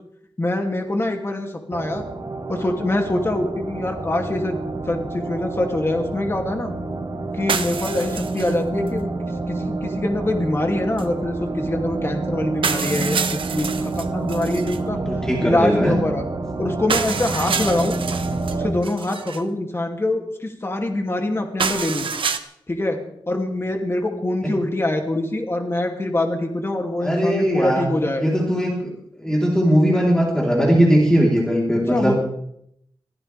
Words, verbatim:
मैं मेरे को ना एक बार ऐसा सपना आया और सोच मैं सोचा उठ के कि यार काश ये सच सिचुएशन सच हो जाए। उसमें क्या होता है ना कि मेरे पास ऐसी शक्ति आ जाती है कि किसी किसी, किसी के अंदर कोई बीमारी है ना, अगर जैसे किसी के अंदर कोई कैंसर वाली बीमारी है या किसी बीमारी है जो उसका ठीक इलाज नहीं हो पा रहा, और उसको मैं ऐसे हाथ में लगाऊँ, उसके दोनों हाथ पकड़ूँ इंसान के और उसकी सारी बीमारी मैं अपने अंदर ले लूँ, ठीक है, और मेरे मेरे को खून की उल्टी आए थोड़ी सी और मैं फिर बाद में ठीक हो जाऊँ और वो इंसान भी पूरा ठीक हो जाए। ये तो तू एक ये तो तू मूवी वाली बात कर रहा है, मैंने ये देखी हुई है कहीं पे, मतलब